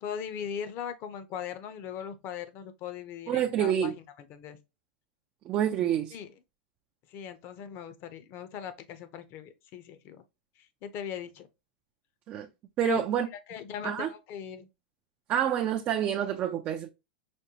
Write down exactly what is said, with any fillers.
Puedo dividirla como en cuadernos y luego los cuadernos los puedo dividir Vos en cada escribí, página, ¿me entendés? vos escribís. Sí, sí, entonces me gustaría, me gusta la aplicación para escribir. Sí, sí, escribo. Ya te había dicho. Mm, Pero bueno, Mira que ya me ajá. tengo que ir. Ah, bueno, está bien, no te preocupes.